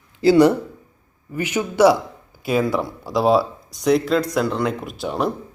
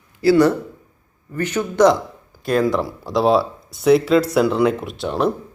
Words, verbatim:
ഇന്ന് വിശുദ്ധ കേന്ദ്രം അഥവാ സേക്രഡ് സെൻറ്ററിനെ കുറിച്ചാണ്